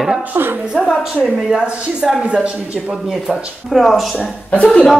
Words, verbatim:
Zobaczymy, zobaczymy. Raz się sami zaczniecie podniecać. Proszę. A co ty robisz?